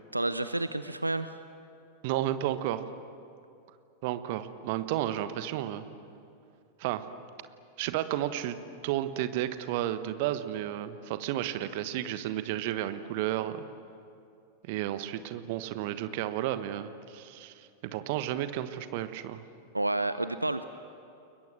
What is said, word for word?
Tu en as déjà fait des cafés froids? Non, même pas encore. Pas encore. En même temps, j'ai l'impression. euh, Enfin, je sais pas comment tu tournes tes decks, toi, de base, mais. euh, Enfin, tu sais, moi, je fais la classique, j'essaie de me diriger vers une couleur. euh, Et ensuite, bon, selon les jokers, voilà, mais. euh, Mais pourtant, jamais de Count Flash Royale, tu vois. Ouais, bah des fois,